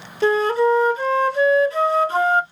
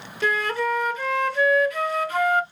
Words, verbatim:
(no speech)